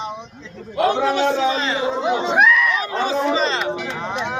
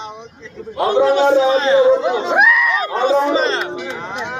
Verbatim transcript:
okay